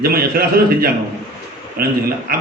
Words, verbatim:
நிஜமாக எக்ஸ்ட்ராஸாக செஞ்சாங்க அவங்க. விளைஞ்சுங்களா?